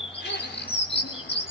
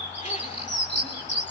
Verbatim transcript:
(no speech)